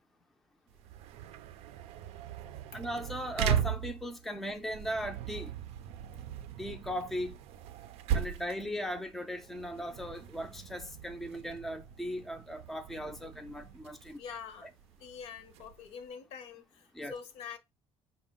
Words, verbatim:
And also uh, some peoples can maintain the tea tea coffee and the daily habit rotation, and also work stress can be maintained. The tea uh, uh, coffee also can mu- must improve, Yeah, right? tea and coffee, evening time. So Yes. snack